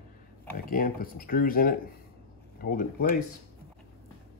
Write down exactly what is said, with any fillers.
Back in, put some screws in it, hold it in place.